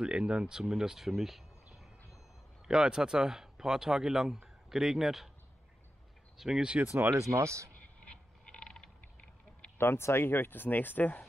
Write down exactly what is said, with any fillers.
ändern, zumindest für mich. Ja, jetzt hat es ein paar Tage lang geregnet, deswegen ist hier jetzt noch alles nass. Dann zeige ich euch das nächste.